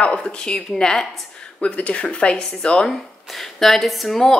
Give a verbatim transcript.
out of the cube net with the different faces on. Then I did some more